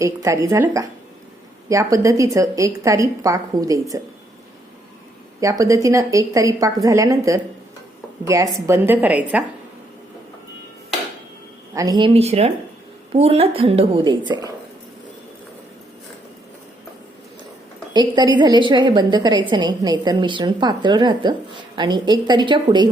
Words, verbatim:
एक तारी झालं का? या पद्धतीचं एक तारी पाक होऊ द्यायचं. या पद्धतीनं एक तारी पाक झाल्यानंतर गॅस बंद करायचा आणि हे मिश्रण पूर्ण थंड होऊ द्यायचंय. एक तारी झाल्याशिवाय हे बंद करायचं नाही, नाहीतर मिश्रण पातळ राहतं आणि एक तारीच्या पुढे